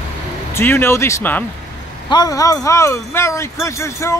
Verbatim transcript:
Do you know this man? Ho, ho, ho! Merry Christmas to